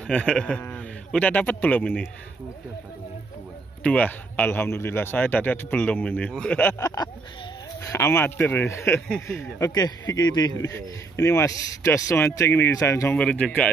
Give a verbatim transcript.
Udah dapat belum ini? Sudah baru dua. Dua, alhamdulillah. Saya dari tadi belum ini. Amatir. Oke, okay, ini, ini Mas Jos mancing nih, saya somber juga.